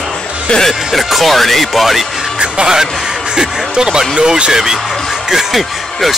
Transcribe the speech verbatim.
in a car, an A body. God, talk about nose heavy. You know,